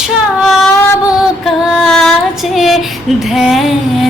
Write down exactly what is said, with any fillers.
সব কাছে ধ্যান